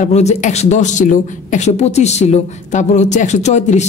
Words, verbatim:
তারপর হচ্ছে একশো দশ ছিল, একশো পঁচিশ ছিল, তারপর হচ্ছে একশো চৌত্রিশ